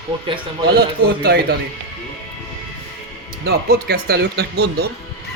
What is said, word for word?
Podcastem vagy. Alatt Kótai Dani. Na, a podcastelőknek mondom,